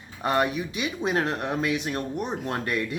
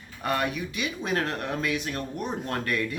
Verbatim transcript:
Uh, you did win an amazing award one day, didn't you?